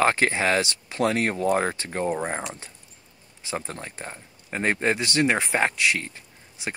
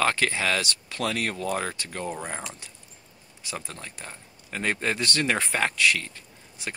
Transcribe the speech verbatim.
pocket has plenty of water to go around. Something like that. And they, this is in their fact sheet. It's like